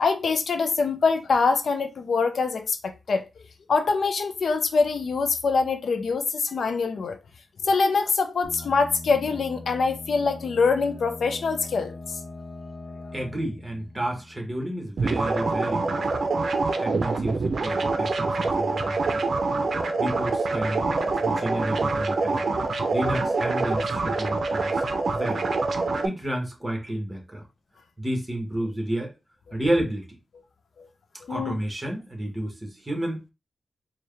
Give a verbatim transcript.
I tested a simple task and it worked as expected. Automation feels very useful and it reduces manual work. So Linux supports smart scheduling and I feel like learning professional skills. Agree, and task scheduling is very, very important. Admins use it for applications like report scanning, engineering, and Linux handles scheduled tasks well. It runs quietly in background. This improves rea- reliability. Yeah. Automation reduces human